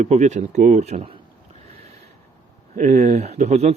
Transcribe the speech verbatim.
powietrze, no kurczę no. Yy, dochodzące